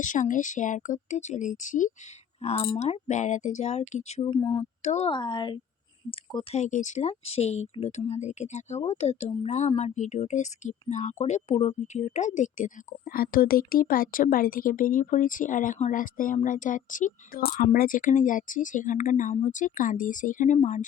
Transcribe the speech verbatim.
সঙ্গে শেয়ার করতে চলেছি আমার বেড়াতে যাওয়ার কিছু মুহূর্ত আর কোথায় গেছিলাম সেইগুলো তোমাদেরকে দেখাবো। তো তোমরা আমার ভিডিওটা স্কিপ না করে পুরো ভিডিওটা দেখতে থাকো। আর তো দেখতেই পাচ্ছ বাড়ি থেকে বেরিয়ে পড়েছি আর এখন রাস্তায় আমরা যাচ্ছি। তো আমরা যেখানে যাচ্ছি সেখানকার নাম হচ্ছে কাঁদি। সেইখানে মানুষ